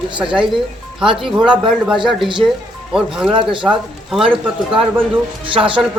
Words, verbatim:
सजाई गई। हाथी घोड़ा बैंड बाजा डीजे और भांगड़ा के साथ हमारे पत्रकार बंधु शासन